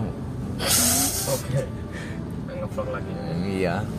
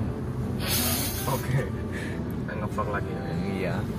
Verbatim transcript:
Oke, okay. Kita nge-vlog lagi. Iya.